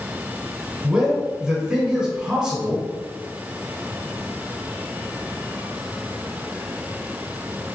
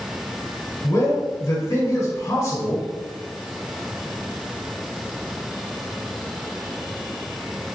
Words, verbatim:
When the thing is possible,